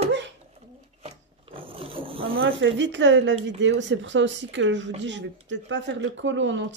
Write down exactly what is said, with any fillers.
Maman, elle fait vite la, la vidéo. C'est pour ça aussi que je vous dis, je vais peut-être pas faire le colo en entier.